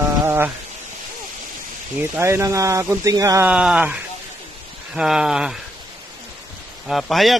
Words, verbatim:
Uh, hingi tayo ng uh, kunting uh, uh, uh, pahayag